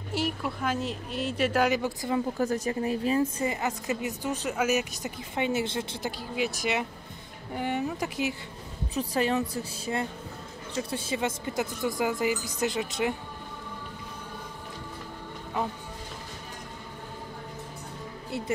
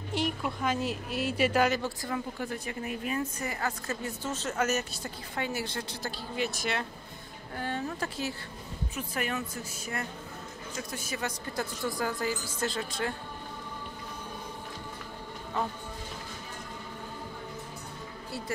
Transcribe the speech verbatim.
I kochani, idę dalej, bo chcę wam pokazać jak najwięcej, a sklep jest duży, ale jakichś takich fajnych rzeczy, takich wiecie, no takich rzucających się, że ktoś się was pyta, co to za zajebiste rzeczy. O. Idę